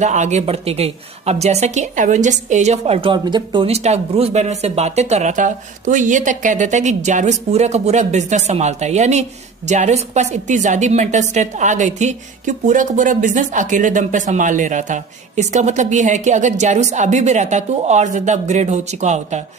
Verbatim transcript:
आगे बढ़ती गई। अब जैसा कि एवेंजर्स एज ऑफ अल्ट्रॉन में जब टोनी स्टार्क ब्रूस बैनर से बातें कर रहा था तो वो ये तक कह देता है कि जारविस पूरा का पूरा बिजनेस संभालता है, यानी जारविस के पास इतनी ज्यादा मेंटल स्ट्रेंथ आ गई थी कि पूरा का पूरा बिजनेस अकेले दम पे संभाल ले रहा था। इसका मतलब ये है कि अगर जारविस अभी भी रहता तो और ज्यादा अपग्रेड हो चुका होता।